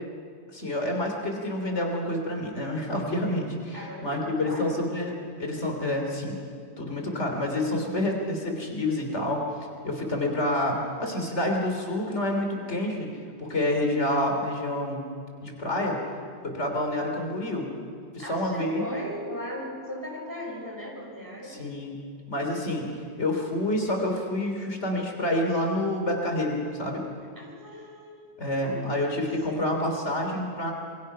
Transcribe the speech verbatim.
Assim, eu- é mais porque eles queriam vender alguma coisa pra mim, né? Obviamente. Mas, tipo, eles são super. Eles são. É, sim, tudo muito caro. Mas eles são super re- receptivos e tal. Eu fui também pra. Assim, Cidade do Sul, que não é muito quente, porque é região, região de praia. Foi pra Balneário Camboriú. Fui só uma Você vez. foi lá em Santa Catarina, né, Balneário? Sim. Mas, assim, eu fui, só que eu fui justamente pra ir lá no Beto Carreiro, sabe? Ah, É, aí eu tive que comprar uma passagem pra